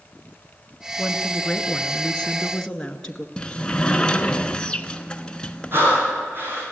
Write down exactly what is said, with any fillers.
Once in a great while, Lucinda was allowed to go.